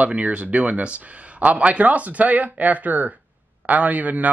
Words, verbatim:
eleven years of doing this. Um, I can also tell you, after, I don't even know,